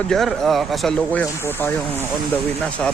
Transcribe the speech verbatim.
Jer, uh, kasalukuyan po tayong on the way na sa